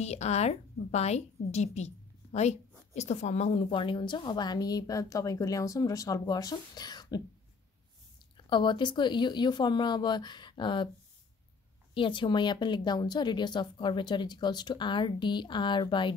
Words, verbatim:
D R by DP है यस्तो फर्ममा हुनुपर्ने हुन्छ। अब हामी यही तपाईको ल्याउँछौं र सल्भ गर्छौं। अब त्यसको यो यो फर्ममा अब यहाँ छेउमा यहाँ पनि लेख्दा हुन्छ radius of curvature is equals to are D R by